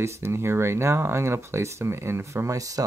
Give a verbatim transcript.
Placed in here right now, I'm going to place them in for myself.